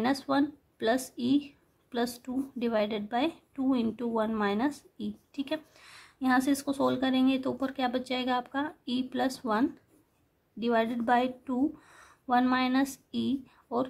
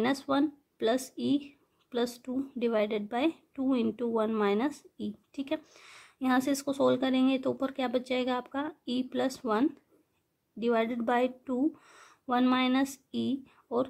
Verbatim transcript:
minus one plus E plus two divided by two into one minus ई। ठीक है, यहाँ से इसको सोल्व करेंगे तो ऊपर क्या बच जाएगा आपका E plus one divided by two one minus ई, और